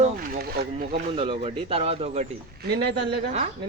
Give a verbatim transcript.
ముఖం ముందర ఒకటి తర్వాత ఒకటి నిన్నైతే అనలేక